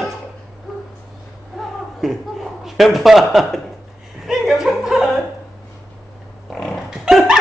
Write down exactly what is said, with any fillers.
Cepat. Enggak cepat.